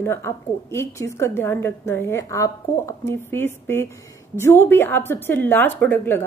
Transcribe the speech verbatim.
ना आपको एक चीज का ध्यान रखना है, आपको अपनी फेस पे जो भी आप सबसे लास्ट प्रोडक्ट लगा